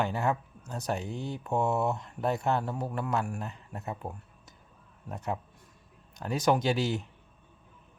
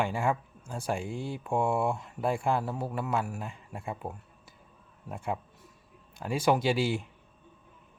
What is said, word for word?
ใส่นะครับใส่พอได้ค่าน้ำมูกน้ำมันนะนะครับผมนะครับอันนี้ทรงเจดี